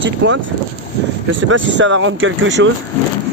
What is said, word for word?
Petite pointe. Je sais pas si ça va rendre quelque chose.